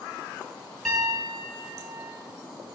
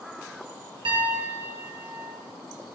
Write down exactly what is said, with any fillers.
(no speech)